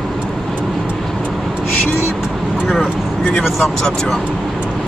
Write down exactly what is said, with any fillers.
Sheep. I'm gonna, I'm gonna give a thumbs up to him.